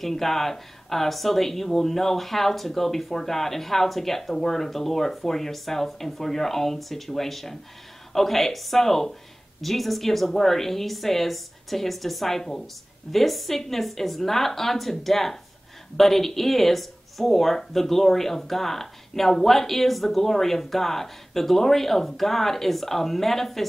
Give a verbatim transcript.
seeking God uh, so that you will know how to go before God and how to get the word of the Lord for yourself and for your own situation. Okay, so Jesus gives a word and he says to his disciples, this sickness is not unto death, but it is for the glory of God. Now, what is the glory of God? The glory of God is a manifestation